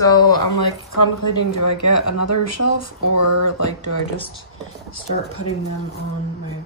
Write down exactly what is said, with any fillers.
So I'm like contemplating, do I get another shelf or like do I just start putting them on my